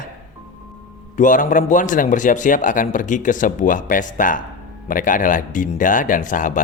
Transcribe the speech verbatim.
Dua orang perempuan sedang bersiap-siap akan pergi ke sebuah pesta. Mereka adalah Dinda dan sahabat